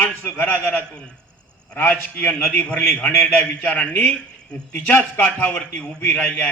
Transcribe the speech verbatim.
माणसं घराघरातून राजकीय नदी भरली घाणेरड्या विचारांनी तिच्याच काठावरती उभी राहिली आहे।